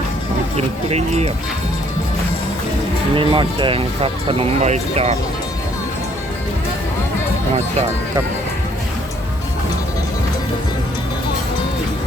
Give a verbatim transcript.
มากินเปรี้ยวนี่หม้อแกงครับขนมใบจากมาจากกับ